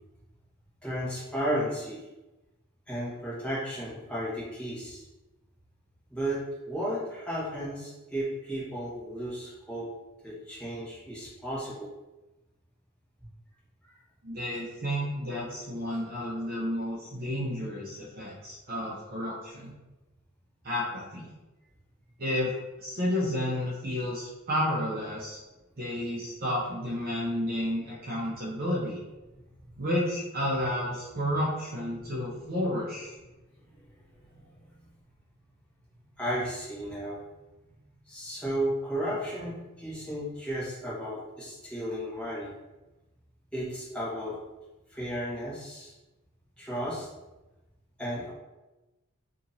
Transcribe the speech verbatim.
Transparency and protection are the keys. But what happens if people lose hope that change is possible? They think that's one of the most dangerous effects of corruption, apathy. If citizen feels powerless, they stop demanding accountability, which allows corruption to flourish. I see now. So, corruption isn't just about stealing money, it's about fairness, trust, and